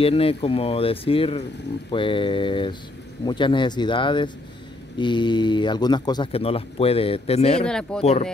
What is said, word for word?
Tiene, como decir, pues muchas necesidades y algunas cosas que no las puede tener, sí, no la puedo por, tener.